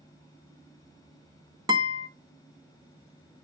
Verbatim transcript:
(no speech)